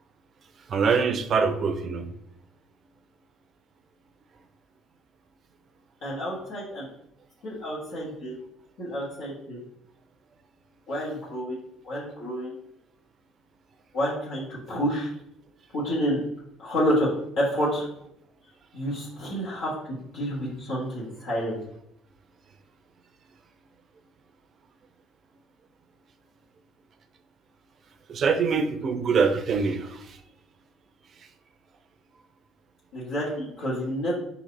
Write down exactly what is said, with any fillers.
Online is part of growth, you know. And outside and still outside this, still outside this, while growing, while growing, while trying to push, putting in a whole lot of effort, you still have to deal with something silently. Society made people good at pretending. Exactly, because you never